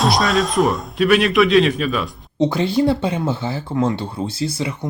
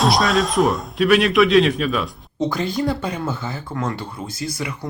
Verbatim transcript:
Лицо. Тебе ніхто денег не дасть. Україна перемагає команду Грузії з рахунком